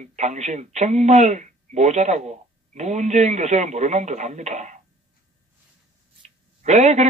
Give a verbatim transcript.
당신 정말 모자라고 문제인 것을 모르는 듯 합니다. 왜 그렇게